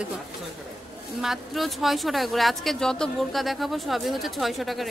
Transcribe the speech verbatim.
দেখো মাত্র ছয়শো টাকা করে। আজকে যত বোরকা দেখাবো সবই হচ্ছে ছয়শো টাকা।